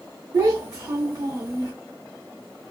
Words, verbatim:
Pretending.